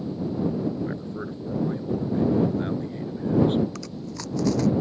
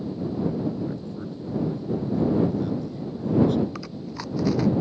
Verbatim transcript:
I prefer to form my own opinion without the aid of his.